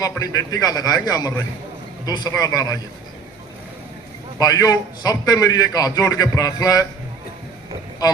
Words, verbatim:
अपनी बेटी का लगाएंगे अमर रहे। दूसरा नारा ये भाइयों, सबसे मेरी एक हाथ जोड़ के प्रार्थना है,